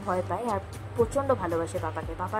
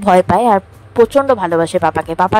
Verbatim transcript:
ভয় পায় আর প্রচণ্ড ভালোবাসে পাপাকে। পাপা